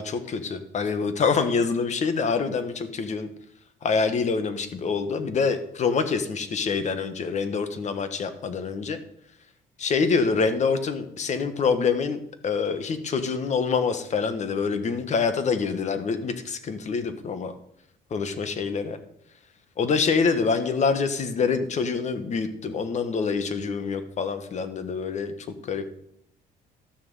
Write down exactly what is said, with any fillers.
Çok kötü. Hani bu tamam yazılı bir şey de harbiden birçok çocuğun hayaliyle oynamış gibi oldu. Bir de Roma kesmişti şeyden önce. Randy Orton'la maç yapmadan önce. Şey diyordu, Randy Orton senin problemin e, hiç çocuğunun olmaması falan dedi. Böyle günlük hayata da girdiler. Bir, bir tık sıkıntılıydı promo konuşma şeylere. O da şey dedi, ben yıllarca sizlerin çocuğunu büyüttüm. Ondan dolayı çocuğum yok falan filan dedi. Böyle çok garip.